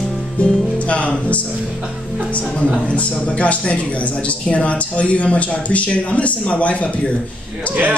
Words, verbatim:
Um, so, so, and so, but gosh, thank you guys. I just cannot tell you how much I appreciate it. I'm going to send my wife up here to play. Yeah.